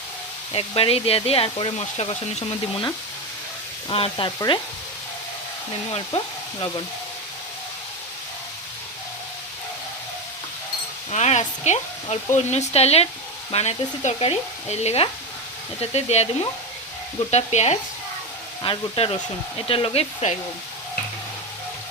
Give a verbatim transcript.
একবারেই দিয়ে দিই, আর পরে মশলা কষানোর সময় দিব না। আর তারপরে দিব অল্প লবণ। আর আজকে অল্প অন্য স্টাইলের বানাইতেছি তরকারি, এই লেগা এটাতে দিয়ে দিব গোটা পেঁয়াজ আর গোটা রসুন, এটার লগে ফ্রাই করব।